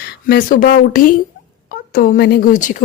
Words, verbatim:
मैं सुबह उठी तो मैंने गुरुजी को